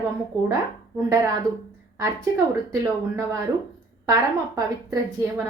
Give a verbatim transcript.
కూడా ఉండరాదు. అర్చక వృత్తిలో ఉన్నవారు పరమ పవిత్ర జీవనం